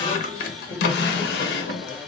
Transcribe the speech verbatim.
(no speech)